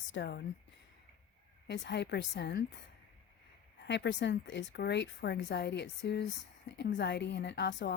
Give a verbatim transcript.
stone is Hypersynth. Hypersynth is great for anxiety. It soothes anxiety, and it also